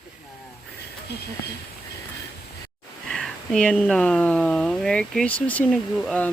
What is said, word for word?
Ayan na. Merry Christmas, Sinaguan.